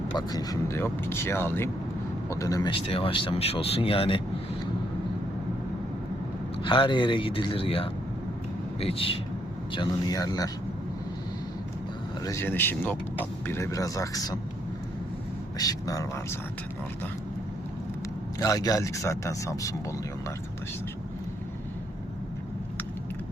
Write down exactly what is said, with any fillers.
Bakın şimdi hop ikiye alayım. O dönemeçte yavaşlamış olsun. Yani her yere gidilir ya. Hiç canını yerler. Receni şimdi hop at bire biraz aksın. Işıklar var zaten orada. Ya geldik zaten Samsunbolu'nun yoluna arkadaşlar.